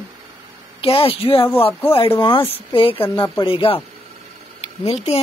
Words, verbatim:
Cash जो है वो आपको एडवांस पे करना पड़ेगा। मिलते हैं